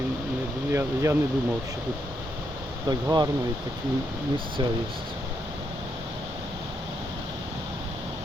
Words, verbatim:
Я, я не думав, що тут так гарно і така місцевість.